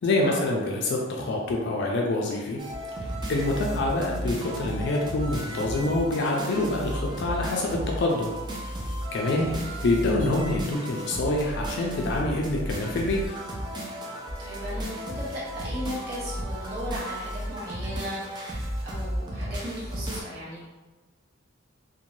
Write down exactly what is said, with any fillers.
زي مثلا جلسات تخاطب أو علاج وظيفي. المتابعة بقى بيفضل إن هي تكون منتظمة وبيعدلوا بقى الخطة على حسب التقدم. كمان بيبدأوا إن هم يدوكي نصايح عشان تدعمي ابنك كمان في البيت. طيب أنا المفروض أبدأ في أي مركز ولا أدور على حاجات معينة أو حاجات متخصصة يعني؟